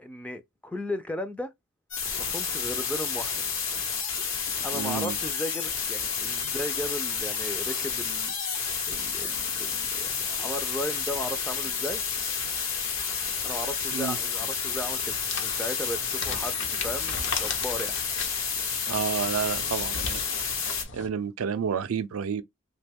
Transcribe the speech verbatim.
ان كل الكلام ده ما كنتش غير فينوم واحده. انا ما اعرفش ازاي جاب يعني ازاي جاب يعني ركب ال... ال... ال... ال... يعني عمل الرايم ده، ما اعرفش عمله ازاي. انا ما اعرفش ازاي ما اعرفش ازاي عمل كده. من ساعتها بقيت اشوفه حد فاهم جبار يعني. اه لا لا طبعا امينيم كلامه رهيب رهيب.